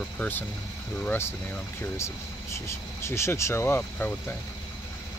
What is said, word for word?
The person who arrested me, I'm curious if she, she should show up, I would think.